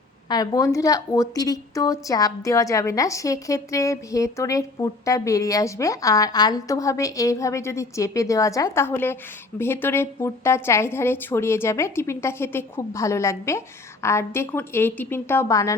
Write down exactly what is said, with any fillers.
আর বন্ধুরা অতিরিক্ত চাপ দেওয়া যাবে না, সেক্ষেত্রে ভেতরের পুরটা বেরিয়ে আসবে। আর আলতোভাবে এইভাবে যদি চেপে দেওয়া যায় তাহলে ভেতরের পুরটা চারিধারে ছড়িয়ে যাবে, টিফিনটা খেতে খুব ভালো লাগবে। আর দেখুন এই টিফিনটাও বানানো